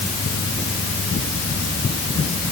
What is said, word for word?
(no speech)